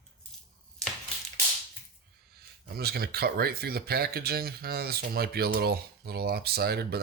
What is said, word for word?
I'm just going to cut right through the packaging. Uh, this one might be a little, little lopsided, but